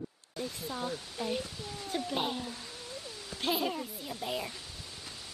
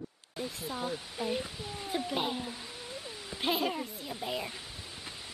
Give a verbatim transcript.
They saw a, it's a bear. Bear. They see a bear.